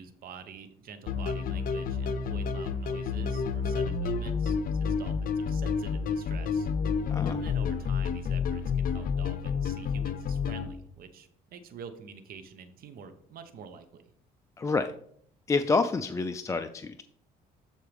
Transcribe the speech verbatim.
use body, gentle body language and avoid loud noises or sudden movements since dolphins are sensitive to stress. And then over time, these efforts can help dolphins see humans as friendly, which makes real communication and teamwork much more likely. Right. If dolphins really started to